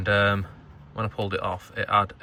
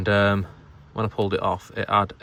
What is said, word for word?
And um, when I pulled it off, it had